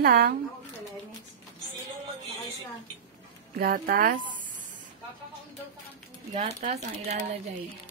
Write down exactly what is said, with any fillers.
Lang. Gatas. Gatas ang ilalagay.